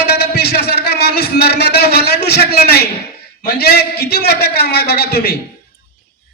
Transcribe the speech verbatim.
पेशव्यासारखा माणूस नर्मदा ओलांडू शकला नाही. म्हणजे किती मोठं काम आहे बघा तुम्ही.